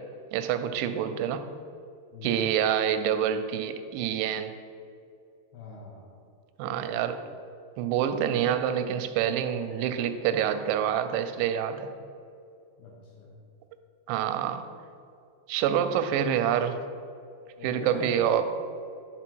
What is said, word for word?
ऐसा कुछ ही बोलते ना। के I double T E N. हाँ। हाँ यार, बोलते नहीं आता लेकिन स्पेलिंग लिख लिख कर याद करवाया था इसलिए याद है। अच्छा। हाँ। चलो तो फिर यार, फिर ठीक है। कभी और